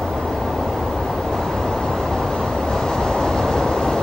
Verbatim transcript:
(no speech)